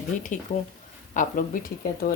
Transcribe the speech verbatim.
भी ठीक हूँ, आप लोग भी ठीक है। तो